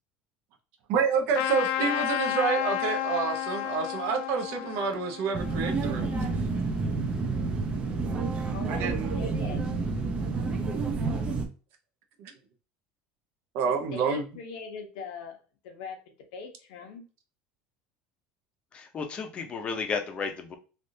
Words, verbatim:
Wait, okay, so Steve was in his right. Okay, awesome, awesome. I thought a supermodel was whoever created the room. I didn't. Oh, I'm going. They created the the rapid debates room. Well, two people really got the right to.